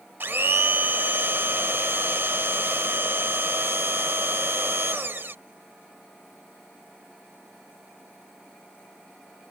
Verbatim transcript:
(no speech)